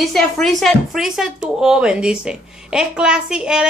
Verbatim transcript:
Dice freezer, freezer to oven, dice. Es Classy L